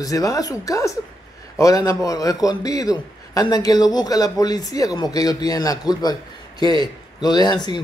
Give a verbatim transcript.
Se van a su casa, ahora andan por escondidos, andan que lo busca la policía, como que ellos tienen la culpa, que lo dejan sin